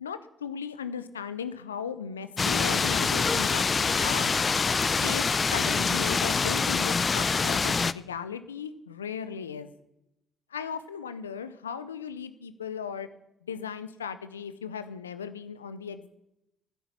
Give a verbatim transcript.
not truly understanding how messy reality rarely is. I often wonder, how do you lead people or design strategy if you have never been on the